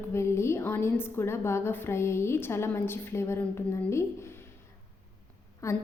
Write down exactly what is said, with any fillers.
వెళ్ళి ఆనియన్స్ కూడా బాగా ఫ్రై అయ్యి చాలా మంచి ఫ్లేవర్ ఉంటుందండి.